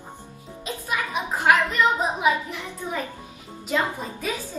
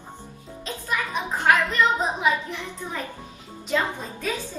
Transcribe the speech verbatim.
It's like a cartwheel, but like you have to like jump like this.